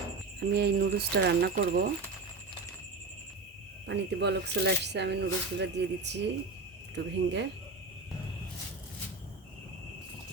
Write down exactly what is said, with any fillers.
আমি এই নুডলসটা রান্না করব। পানিতে বলক চলে আসছে, আমি নুডলসগুলো দিয়ে দিচ্ছি একটু ভেঙে।